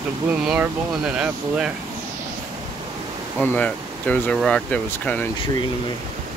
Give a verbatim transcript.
The blue marble and an apple there. On that, there was a rock that was kind of intriguing to me.